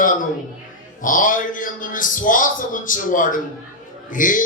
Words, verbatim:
ఆయన యందు విశ్వాసం ఉంచువాడు ఏ